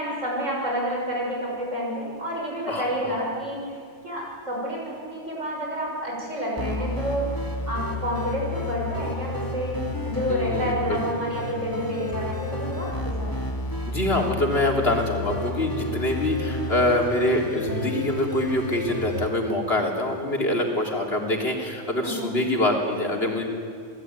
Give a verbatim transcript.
सब में आप अलग अलग तरह के कपड़े पहनते हैं? और ये भी बताइएगा कि क्या कपड़े पहनने के बाद अगर आप अच्छे लग रहे हैं तो आप कॉन्फिडेंस भी बढ़ता है क्या? उससे जो रहता है थोड़ा बहुत हमारी अपनी जगह पे जाना है तो कभी हुआ आपके साथ? जी हाँ, मतलब मैं बताना चाहूँगा आपको कि जितने भी अ, मेरे ज़िंदगी के अंदर कोई भी ओकेज़न रहता है, कोई मौका रहता है, वहाँ पे मेरी अलग पोशाक है। आप देखें, अगर सुबह की बात की जाए, अगर मुझे